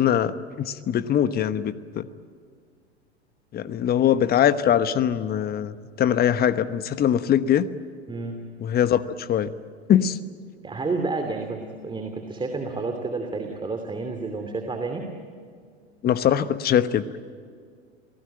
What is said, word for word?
إنها بتموت يعني بت يعني اللي هو بتعافر علشان آه، تعمل أي حاجة من ساعة لما فليك جه مم. وهي ظبطت شوية. هل بقى يعني كنت يعني كنت شايف ان خلاص كده الفريق خلاص هينزل ومش هيطلع تاني؟ أنا بصراحة كنت شايف كده.